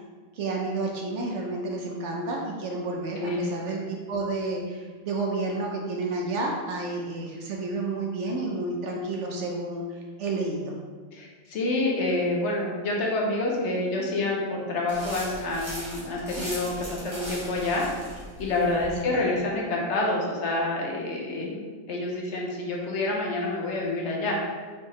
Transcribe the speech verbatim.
que han ido a China y realmente les encanta y quieren volver, a Okey. pesar del tipo de de gobierno que tienen allá, hay, eh, se vive muy bien y muy tranquilo, según he leído. Sí, eh, bueno, yo tengo amigos que ellos sí han por trabajo han han han tenido que pasar un tiempo allá, y la verdad es que regresan encantados, o sea, eh, ellos dicen: "Si yo pudiera, mañana me voy a vivir allá".